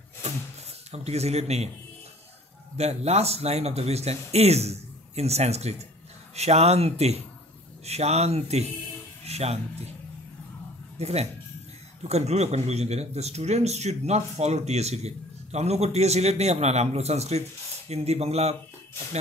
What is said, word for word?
हम टी से रिलेट नहीं है. The last line of the Westland is in Sanskrit शांति शांति शांति. देख रहे हैं. टू कंक्लूड कंक्लूजन दे रहे हैं. The students should not follow T S relate. तो हम लोग को टी एस रिलेट नहीं अपनाना. हम लोग संस्कृत हिंदी बंगला अपने